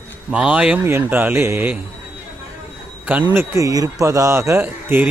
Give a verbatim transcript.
மாயம் என்றாலே கண்ணுக்கு இருப்பதாக தெரியும்.